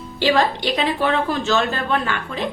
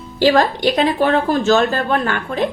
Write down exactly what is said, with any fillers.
এবার এখানে কোনো রকম জল ব্যবহার না করে